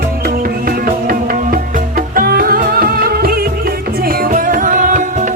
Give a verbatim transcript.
(no speech)